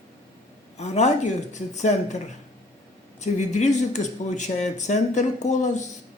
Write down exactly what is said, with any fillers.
А радіус – це центр, це відрізок, який сполучає центр кола з